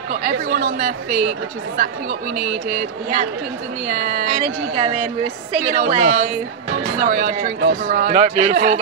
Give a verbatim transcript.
Got everyone on their feet, which is exactly what we needed. Yeah. Napkins in the air. Energy going. We were singing away. I'm sorry, our drinks have arrived. No, beautiful.